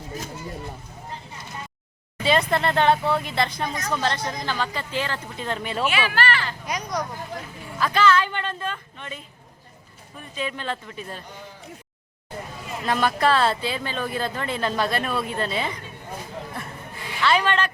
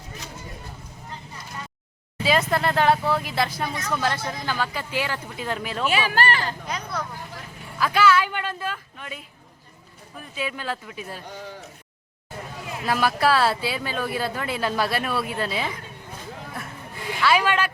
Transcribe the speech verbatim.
ದೇವಸ್ಥಾನದೊಳಕ್ಕೆ ಹೋಗಿ ದರ್ಶನ ಮುಗಿಸ್ಕೊಂಡ್ ಬರೋಷ್ಟರಲ್ಲಿ ನಮ್ಮ ಅಕ್ಕ ತೇರ್ ಹತ್ತು ಬಿಟ್ಟಿದ್ದಾರೆ ಮೇಲೆ. ಅಕ್ಕ ಆಯ್ ಮಾಡೊಂದು ನೋಡಿ, ಫುಲ್ ತೇರ್ ಮೇಲೆ ಹತ್ತು ಬಿಟ್ಟಿದ್ದಾರೆ. ನಮ್ಮ ಅಕ್ಕ ತೇರ್ ಮೇಲೆ ಹೋಗಿರೋದು ನೋಡಿ, ನನ್ನ ಮಗನೂ ಹೋಗಿದ್ದಾನೆ. ಆಯ್ ಮಾಡಕ್ಕ